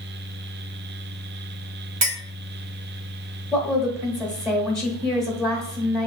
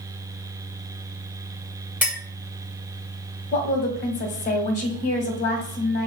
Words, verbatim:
What will the princess say when she hears of last night?